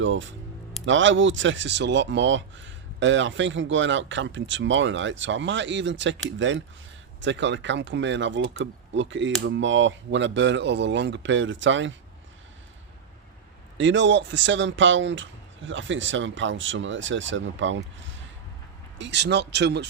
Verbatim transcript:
stove. Now I will test this a lot more. Uh, I think I'm going out camping tomorrow night, so I might even take it then. Take it on a camp with me and have a look at look at even more when I burn it over a longer period of time. You know what? For seven pound, I think seven pounds something. Let's say seven pound. It's not too much